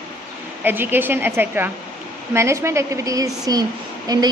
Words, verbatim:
education, et cetera. Management activity is seen in the